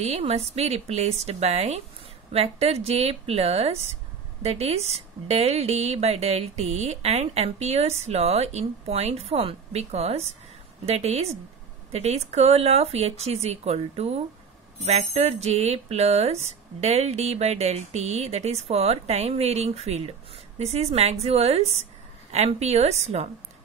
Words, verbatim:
must be replaced by vector J plus, that is del D by del T, and Ampere's law in point form, because that is that is curl of H is equal to vector J plus del D by del T, that is for time varying field. This is Maxwell's Ampere's law.